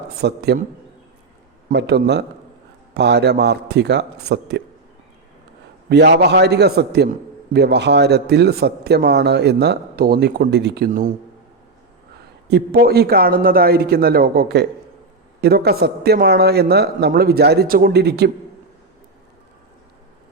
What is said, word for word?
സത്യം, മറ്റൊന്ന് പാരമാർത്ഥിക സത്യം. വ്യാവഹാരിക സത്യം വ്യവഹാരത്തിൽ സത്യമാണ് എന്ന് തോന്നിക്കൊണ്ടിരിക്കുന്നു. ഇപ്പോൾ ഈ കാണുന്നതായിരിക്കുന്ന ലോകമൊക്കെ ഇതൊക്കെ സത്യമാണ് എന്ന് നമ്മൾ വിചാരിച്ചു കൊണ്ടിരിക്കും.